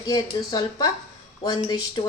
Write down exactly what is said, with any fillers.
ಎದ್ದು ಸ್ವಲ್ಪ ಒಂದಿಷ್ಟು